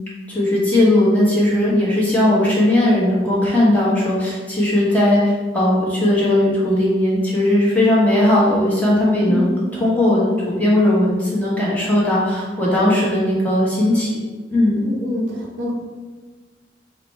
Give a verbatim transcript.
就是记录，那其实也是希望我身边的人能够看到说，其实在呃我去的这个旅途里面，其实是非常美好的。我希望他们也能通过我的图片或者文字，能感受到我当时的那个心情。嗯。嗯嗯，能